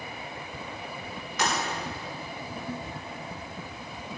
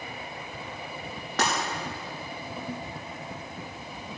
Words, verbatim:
(no speech)